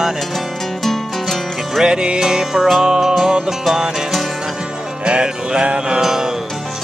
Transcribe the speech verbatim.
Get ready for all the fun in Atlanta.